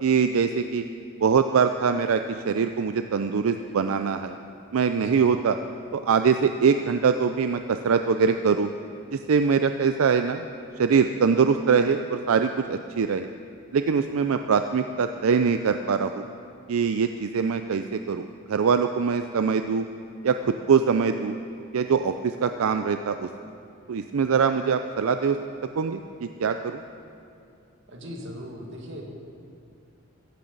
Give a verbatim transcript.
कि जैसे कि बहुत बार था मेरा कि शरीर को मुझे तंदुरुस्त बनाना है, मैं नहीं होता तो आधे से एक घंटा तो भी मैं कसरत वगैरह करूँ, जिससे मेरा कैसा है ना शरीर तंदुरुस्त रहे और सारी कुछ अच्छी रहे। लेकिन उसमें मैं प्राथमिकता तय नहीं कर पा रहा हूँ कि ये चीज़ें मैं कैसे करूँ? घरवालों को मैं समय दूँ या खुद को समय दूँ या जो ऑफ़िस का काम रहता उसमें? तो इसमें ज़रा मुझे आप सलाह दे सकोगे कि क्या करूँ? जी, ज़रूर। देखिए